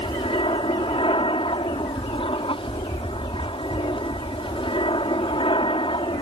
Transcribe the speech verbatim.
(no speech)